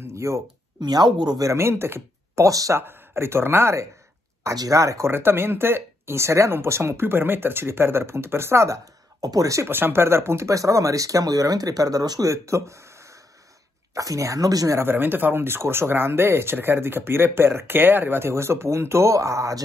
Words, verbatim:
io mi auguro veramente che possa ritornare a girare correttamente. In Serie A non possiamo più permetterci di perdere punti per strada, oppure sì, possiamo perdere punti per strada, ma rischiamo di veramente di perdere lo scudetto. A fine anno bisognerà veramente fare un discorso grande e cercare di capire perché, arrivati a questo punto, a